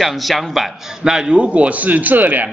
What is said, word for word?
相相反。那如果是这两